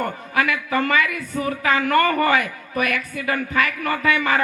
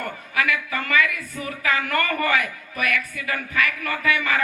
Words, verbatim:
અને તમારી સુરતા ન હોય તો એક્સિડન્ટ થાય કે ન થાય મારા